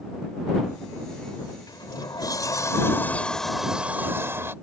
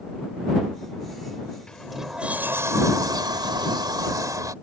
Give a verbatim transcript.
(no speech)